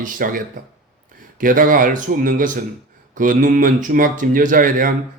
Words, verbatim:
시작했다. 게다가 알 수 없는 것은 그 눈먼 주막집 여자에 대한